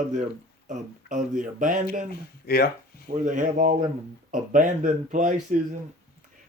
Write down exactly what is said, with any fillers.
of the of, of the abandoned. Yeah. Where they have all them abandoned places, and